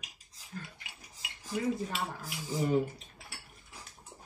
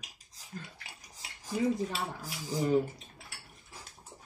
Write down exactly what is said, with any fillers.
没有鸡嘎巴啊。嗯。